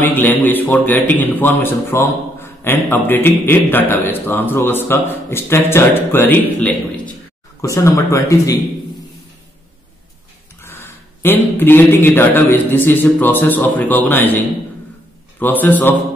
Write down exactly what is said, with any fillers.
language for getting information from and updating a database. तो answer होगा इसका structured query language. Question number twenty-three. In creating a database, this is a process of recognizing process of